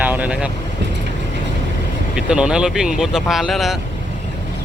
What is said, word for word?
ยาวเลยนะครับปิดถนนให้รถวิ่งบนสะพานแล้วนะ